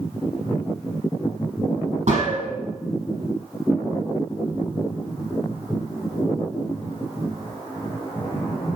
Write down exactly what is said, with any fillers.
(no speech)